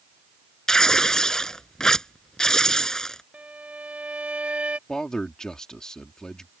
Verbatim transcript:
"Father Justice," said Fledgeby.